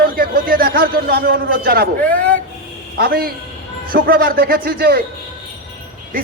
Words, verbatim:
খতিয়ে দেখার জন্য আমি অনুরোধ জানাবো। আমি শুক্রবার দেখেছি যে